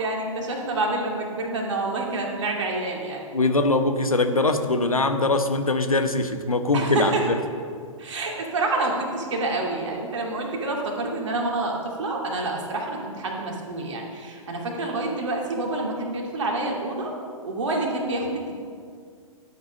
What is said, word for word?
يعني اكتشفنا بعدين لمّا كبرنا إنها والله كانت لعب عيال يعني. ويضل أبوك يسألك درست؟ تقول له نعم درست وأنت مش دارس إشي، موكوب كده على فكرة. الصراحة أنا ما كنتش كده أوي، يعني أنت لمّا قُلت كده افتكرت إن أنا وأنا طفلة، أنا لأ الصراحة أنا كنت حد مسؤول يعني، أنا فاكرة لغاية دلوقتي بابا لمّا كان بيدخل عليَّ الأوضة وهو اللي كان بياخد